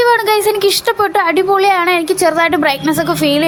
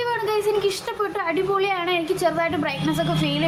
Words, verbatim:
Guys എനിക്ക് ഇഷ്ടപ്പെട്ടു, അടിപൊളിയാണ്. എനിക്ക് ചെറുതായിട്ട് ബ്രൈറ്റ്നസ് ഒക്കെ ഫീൽ